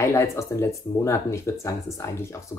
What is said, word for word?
Highlights aus den letzten Monaten. Ich würde sagen, es ist eigentlich auch sogar